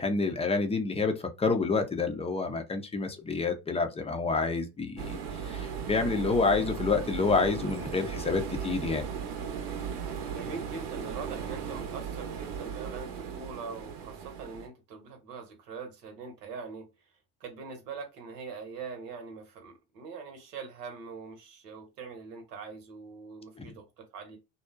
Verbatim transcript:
فَن الأغاني دي اللي هي بتفكّره بالوقت ده، اللي هو ما كانش في مسؤوليات، بيلعب زي ما هو عايز، بي بيعمل اللي هو عايزه في الوقت اللي هو عايزه من غير حسابات كتير يعني. جميل جدًا، من الواضح إن أنت متأثّر جدًا بأغاني الطفولة، وخاصةً إن أنت بتربطك بيها ذكريات زي إن أنت يعني كانت بالنسبة لك إن هي أيام يعني ما ف م يعني مش شايل هَم ومش وبتعمل اللي أنت عايزه وما فيش ضغوطات عليك.